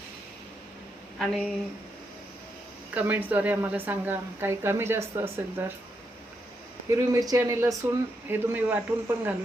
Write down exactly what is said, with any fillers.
आणि कमेंट्सद्वारे आम्हाला सांगा, काही कमी जास्त असेल तर. हिरवी मिरची आणि लसूण हे तुम्ही वाटून पण घालू